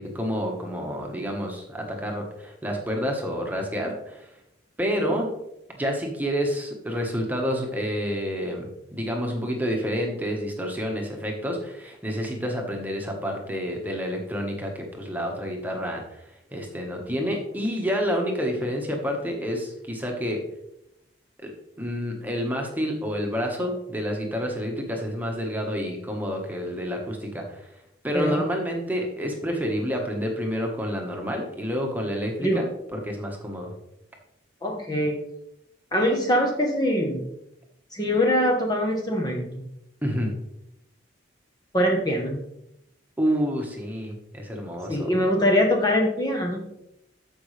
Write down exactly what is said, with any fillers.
cómo, como, digamos, atacar las cuerdas o rasguear. Pero ya si quieres resultados, eh, digamos, un poquito diferentes, distorsiones, efectos, necesitas aprender esa parte de la electrónica que pues la otra guitarra este, no tiene. Y ya la única diferencia aparte es quizá que el mástil o el brazo de las guitarras eléctricas es más delgado y cómodo que el de la acústica. Pero Pero, normalmente es preferible aprender primero con la normal y luego con la eléctrica sí, porque es más cómodo. ok. A mí, ¿sabes qué? Si, si yo hubiera tocado un instrumento, Ujú. fuera el piano. Uh, sí, es Sí, y hermoso. me gustaría tocar el piano